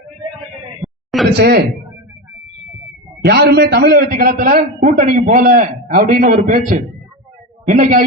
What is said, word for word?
யாருமே தமிழக வெற்றி களத்துல கூட்டணிக்கு போல அப்படின்னு ஒரு பேச்சு இன்னைக்கு